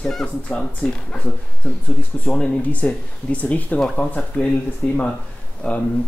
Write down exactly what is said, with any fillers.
zwanzig zwanzig, also so, so Diskussionen in diese, in diese Richtung, auch ganz aktuell das Thema ähm,